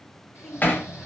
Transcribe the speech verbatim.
(no speech)